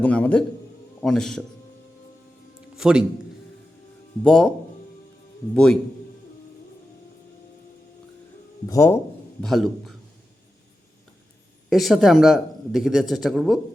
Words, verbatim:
এবং আমাদের অনেশ্বর। ফড়িং ব বই, ভ ভালুক। এর সাথে আমরা দেখে দেওয়ার চেষ্টা করব